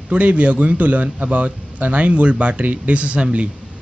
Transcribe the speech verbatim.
Today we are going to learn about a nine volt battery disassembly.